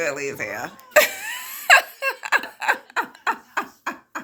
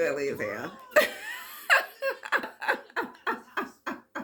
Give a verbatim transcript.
Earlier there.